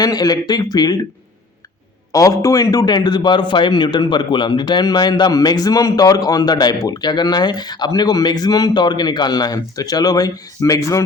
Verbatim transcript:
an electric field of two into ten to the power five Newton पर coulomb, determine the maximum torque on the dipole. क्या करना है, अपने को maximum torque निकालना है। तो चलो भाई मैक्सिमम